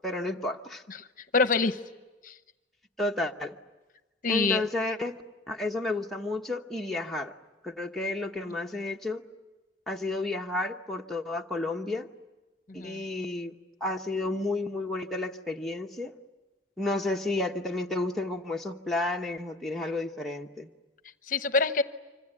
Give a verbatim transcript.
pero no importa. Pero feliz. Total. Sí, Entonces, a- eso me gusta mucho y viajar. Creo que lo que más he hecho ha sido viajar por toda Colombia ujú. y ha sido muy, muy bonita la experiencia. No sé si a ti también te gustan como esos planes o tienes algo diferente. Si supieras que